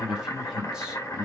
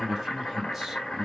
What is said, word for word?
a few hints